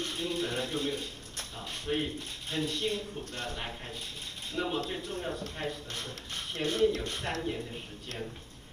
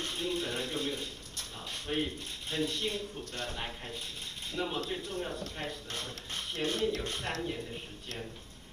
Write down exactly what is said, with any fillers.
精神呢就没有啊，所以很辛苦的来开始。那么最重要是开始的是前面有三年的时间，